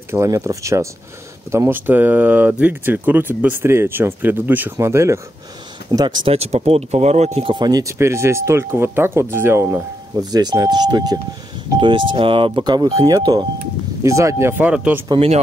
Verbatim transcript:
километров в час. Потому что двигатель крутит быстрее, чем в предыдущих моделях. Да, кстати, по поводу поворотников, они теперь здесь только вот так вот сделаны. Вот здесь, на этой штуке. То есть а боковых нету. И задняя фара тоже поменялась.